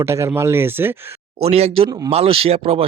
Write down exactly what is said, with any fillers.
টাকার মাল নিয়েছে। উনি একজন মালয়েশিয়া প্রবাসী।